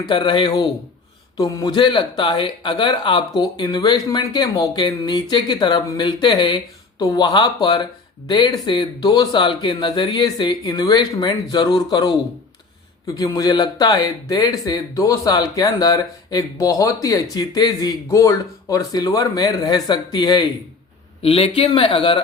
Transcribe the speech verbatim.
कर रहे हो। तो मुझे लगता है अगर आपको इन्वेस्टमेंट के मौके नीचे की तरफ मिलते हैं तो वहां पर डेढ़ से दो साल के नजरिए से इन्वेस्टमेंट जरूर करो, क्योंकि मुझे लगता है डेढ़ से दो साल के अंदर एक बहुत ही अच्छी तेजी गोल्ड और सिल्वर में रह सकती है। लेकिन मैं अगर